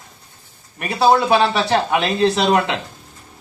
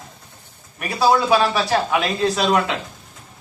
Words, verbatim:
మిగతా వాళ్ళు పని అంతా వాళ్ళు ఏం చేశారు అంటాడు.